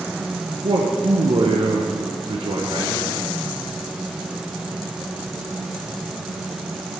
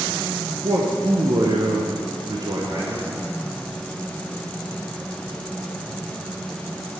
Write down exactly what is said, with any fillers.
Qualcuno era i suoi mezzi.